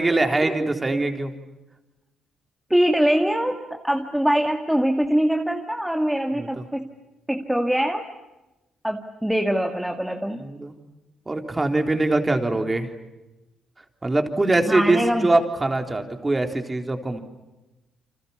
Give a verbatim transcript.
के लिए है ही नहीं तो सहेंगे क्यों? पीट लेंगे बस। अब तो भाई अब तू भी कुछ नहीं कर सकता और मेरा भी तो सब कुछ फिक्स हो गया है। अब देख लो अपना अपना तुम। और खाने पीने का क्या करोगे? मतलब कुछ ऐसी खाने डिश का जो आप खाना चाहते हो, कोई ऐसी चीज जो आपको